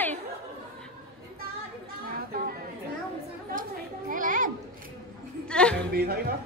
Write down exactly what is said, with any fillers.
Nhanh lên. Em bị thấy đó.